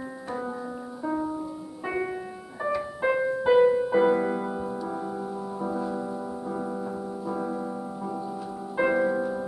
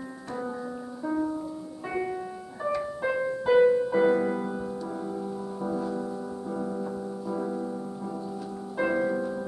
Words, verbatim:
(no speech)